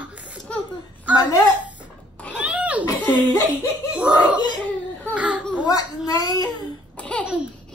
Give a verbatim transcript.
Mali! What name?